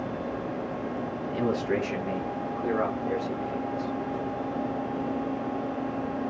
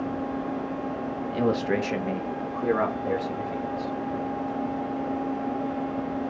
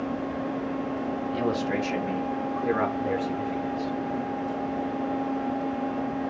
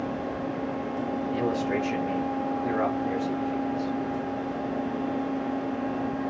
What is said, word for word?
The illustration may clear up their significance.